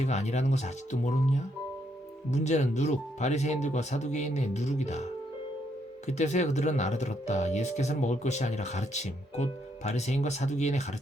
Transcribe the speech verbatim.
가 아니라는 것을 아직도 모르느냐? 문제는 누룩, 바리새인들과 사두개인의 누룩이다. 그때서야 그들은 알아들었다. 예수께서는 먹을 것이 아니라 가르침, 곧 바리새인과 사두개인의 가르침